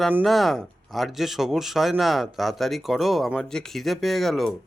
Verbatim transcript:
রান্না আর যে সবুর হয় না, তাড়াতাড়ি করো, আমার যে খিদে পেয়ে গেল।